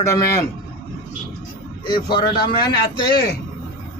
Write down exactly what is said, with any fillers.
Florida man, এই Florida man এতে